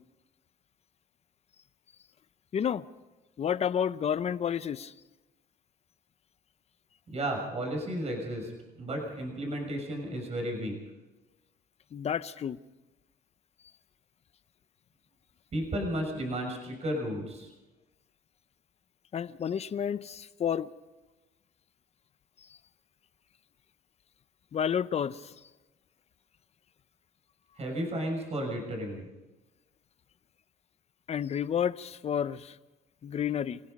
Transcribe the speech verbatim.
You know, what about government policies? Yeah, policies exist, but implementation is very weak. That's true. People must demand stricter rules. And punishments for violators. Heavy fines for littering. And rewards for greenery.